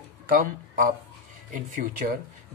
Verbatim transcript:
come up in future,